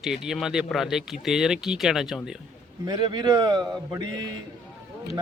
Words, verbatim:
ਸਟੇਡੀਅਮਾਂ ਦੇ ਉਪਰਾਲੇ ਕੀਤੇ ਜਾ ਰਹੇ, ਕੀ ਕਹਿਣਾ ਚਾਹੁੰਦੇ ਹੋ? ਮੇਰੇ ਵੀਰ, ਬੜੀ